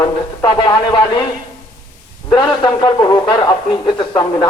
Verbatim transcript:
निष्ठा बढ़ाने वाली दृढ़ संकल्प होकर अपनी इस संविधान